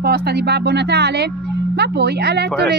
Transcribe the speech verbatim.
risposta di Babbo Natale? Ma poi ha letto le